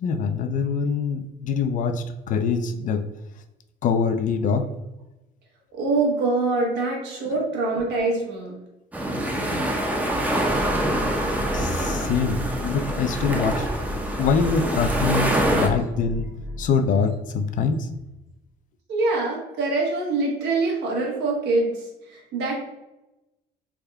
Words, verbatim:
Yeah, another one. Did you watch Courage the Cowardly Dog? Oh god, that show traumatized me. Same, but I still watch. Why were cartoons back then so dark sometimes? Yeah, Courage was literally horror for kids. That